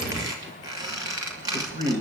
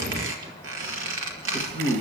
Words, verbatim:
It's me.